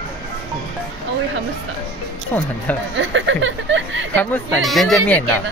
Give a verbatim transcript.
青いハムスター。そうなんだ。ハムスターに全然見えんな。